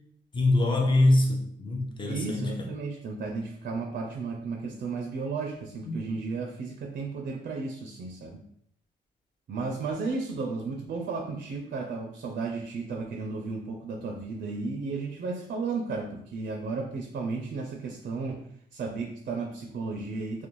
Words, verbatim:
englobe isso. Isso, Interessante, cara. exatamente, tentar identificar uma parte, uma, uma questão mais biológica, assim, porque hoje em dia a física tem poder para isso, assim, sabe? Mas, mas é isso, Douglas, muito bom falar contigo, cara, tava com saudade de ti, tava querendo ouvir um pouco da tua vida aí, e a gente vai se falando, cara, porque agora, principalmente nessa questão, saber que tu tá na psicologia aí, tá